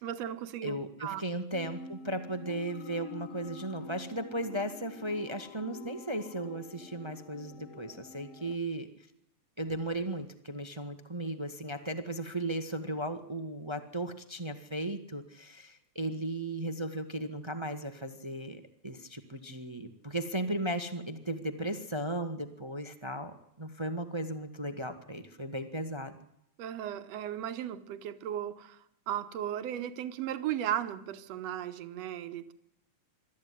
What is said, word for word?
Você não conseguiu. Eu eu Tá. fiquei um tempo pra poder ver alguma coisa de novo. Acho que depois dessa foi acho que eu não nem sei se eu assisti mais coisas depois, só sei que eu demorei muito, porque mexeu muito comigo, assim, até depois eu fui ler sobre o au o ator que tinha feito, ele resolveu que ele nunca mais vai fazer esse tipo de porque sempre mexe mu ele teve depressão depois, tal, não foi uma coisa muito legal pra ele, foi bem pesado. Aham. É, eu imagino, porque para o ator ele tem que mergulhar no personagem, né, ele